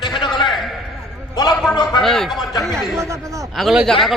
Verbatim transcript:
তেখেতসকলে বলপূৰ্বকভাৱে অসমত জাপি দিছে।